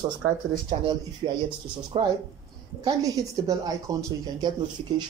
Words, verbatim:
subscribe to this channel if you are yet to subscribe. Kindly hit the bell icon so you can get notifications